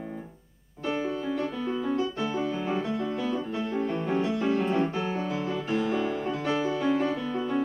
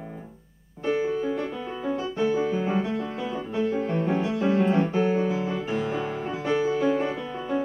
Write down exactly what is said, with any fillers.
(no speech)